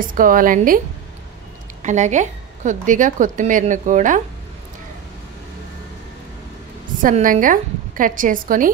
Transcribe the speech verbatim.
వేసుకోవాలండి. అలాగే కొద్దిగా కొత్తిమీరను కూడా సన్నంగా కట్ చేసుకొని